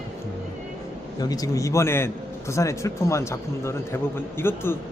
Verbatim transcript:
여기 지금 이번에 부산에 출품한 작품들은 대부분 이것도